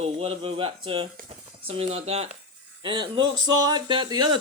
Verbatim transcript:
or whatever raptor, something like that. And it looks like that the other